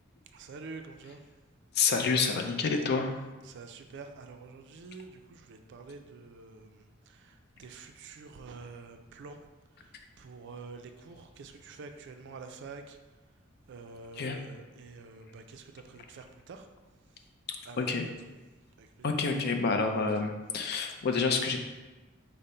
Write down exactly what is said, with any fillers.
Salut, comment tu vas? Salut, ça va nickel et toi? Ça va super. Alors aujourd'hui, du coup, je voulais te parler de tes futurs euh, plans pour euh, les cours. Qu'est-ce que tu fais actuellement à la fac? Ok, Euh, et euh, bah, qu'est-ce que tu as prévu de faire plus tard? Après, ok, avec mes ok, questions. ok. Bah alors, euh, moi déjà, ce que j'ai